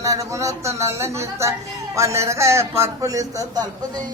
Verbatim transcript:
నడుమునొత్త నల్లని ఇస్తా వన్ నెలగా పప్పులు ఇస్తా తలుపు